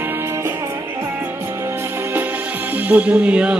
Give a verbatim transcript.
Bu dünya